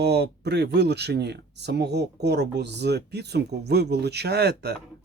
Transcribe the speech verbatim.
При вилученні самого коробу з підсумку ви вилучаєте